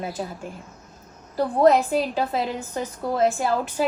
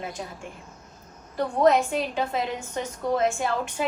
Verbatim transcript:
चाहते हैं, तो वो ऐसे इंटरफेरेंसेस को, ऐसे आउटसाइड